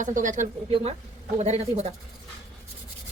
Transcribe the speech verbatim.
આસન તો આજકાલ ઉપયોગમાં બહુ વધારે નથી હોતા.